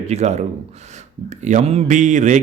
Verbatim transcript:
judge గారు MB రే